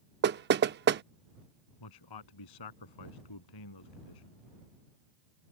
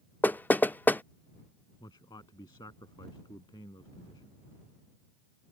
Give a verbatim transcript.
Much ought to be sacrificed to obtain those conditions.